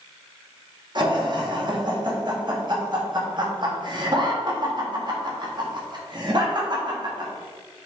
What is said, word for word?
(no speech)